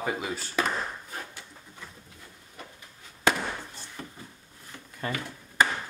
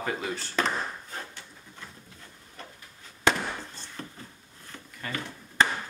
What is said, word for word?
it loose. Okay.